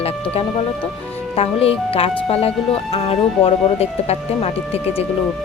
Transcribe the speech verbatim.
লাগতো, কেন বলো তো? তাহলে এই গাছপালাগুলো আরও বড় বড় দেখতে পারতে মাটির থেকে যেগুলো